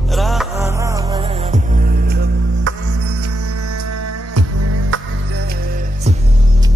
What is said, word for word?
(no speech)